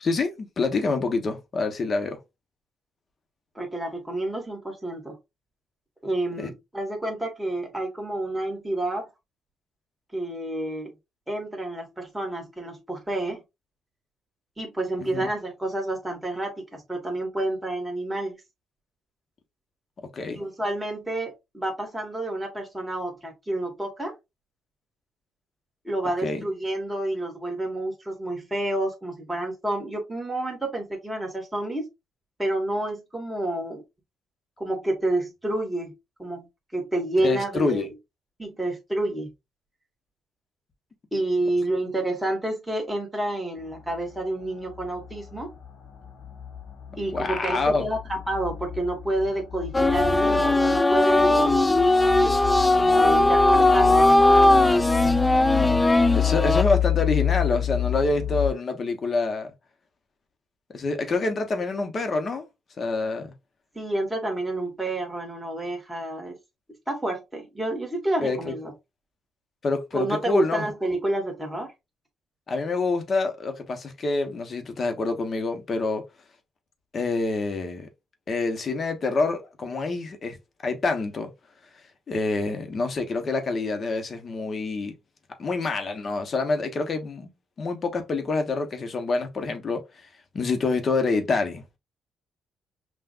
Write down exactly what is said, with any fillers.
Sí, sí, platícame un poquito, a ver si la veo. Pues te la recomiendo cien por ciento. Eh, Em, haz de cuenta que hay como una entidad que entra en las personas, que los posee y pues empiezan a ujú, hacer cosas bastante erráticas, pero también pueden entrar en animales. ok, Y usualmente va pasando de una persona a otra. Quien lo toca lo va ok, destruyendo y los vuelve monstruos muy feos, como si fueran zombies. Yo en un momento pensé que iban a ser zombies, pero no, es como, como que te destruye, como que te te llena destruye. de, y te destruye. Y lo interesante es que entra en la cabeza de un niño con autismo y como que ahí se queda Wow, atrapado porque no puede decodificar bien, o sea, no puede eh, interpretar eso, eso es bastante original, o sea, no lo había visto en una película. Ese- creo que entra también en un perro, ¿no? O sea, sí, entra también en un perro, en una oveja, es, está fuerte. Yo, yo sí te la qué- qué- recomiendo. pero, ¿O pero no qué te cool, gustan las ¿no? películas de terror? A mí me gusta, lo que pasa es que, no sé si tú estás de acuerdo conmigo, pero eh, el cine de terror, como hay, es- hay tanto, eh, no sé, creo que la calidad de veces es muy, muy mala, ¿no? Solamente, creo que hay muy pocas películas de terror que sí son buenas, por ejemplo, no sé si tú has visto Hereditary.